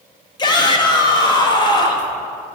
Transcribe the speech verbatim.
(no speech)